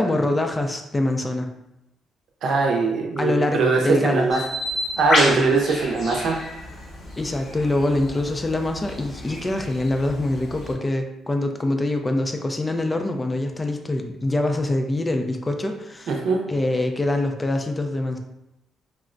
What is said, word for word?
como rodajas de manzana Ay, a lo largo introduces a la delgadas. masa. Ah, lo introduces en la masa. Exacto, y luego lo introduces en la masa y, y queda genial, la verdad es muy rico porque cuando, como te digo, cuando se cocina en el horno, cuando ya está listo y ya vas a servir el bizcocho, Ujú. eh, quedan los pedacitos de manzana.